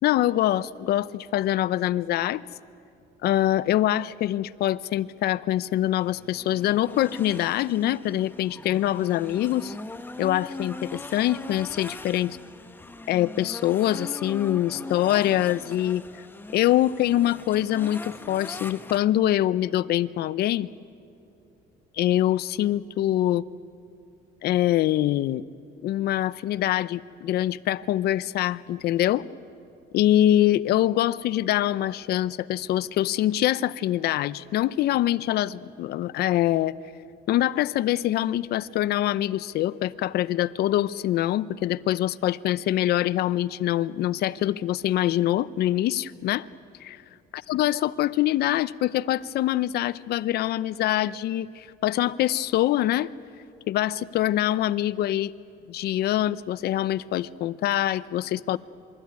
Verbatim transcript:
Não, eu gosto, gosto de fazer novas amizades. Hã, eu acho que a gente pode sempre estar conhecendo novas pessoas, dando oportunidade, né, para de repente ter novos amigos. Eu acho que é interessante conhecer diferentes, eh, pessoas, assim, histórias e eu tenho uma coisa muito forte, assim, de quando eu me dou bem com alguém, eu sinto, eh, uma afinidade grande para conversar, entendeu? E eu gosto de dar uma chance a pessoas que eu senti essa afinidade, não que realmente elas, eh, não dá para saber se realmente vai se tornar um amigo seu, que vai ficar para a vida toda ou se não, porque depois você pode conhecer melhor e realmente não não ser aquilo que você imaginou no início, né. Mas eu dou essa oportunidade, porque pode ser uma amizade que vai virar uma amizade pode ser uma pessoa, né, que vai se tornar um amigo aí de anos, que você realmente pode contar e que vocês podem